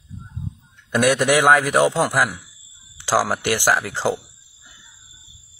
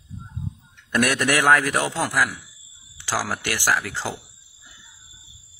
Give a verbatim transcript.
Tene tene live video phong phan thọ mà tia xạ bị khẩu